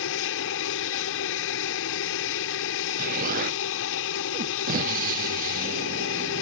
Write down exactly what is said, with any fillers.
(no speech)